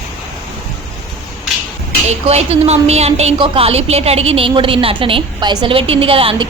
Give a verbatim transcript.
ఎక్కువైతుంది mummy అంటే ఇంకో ఖాళీ ప్లేట్ అడిగి నేను కూడా తిన్నా అట్లనే. పైసలు పెట్టింది కదా అందుకే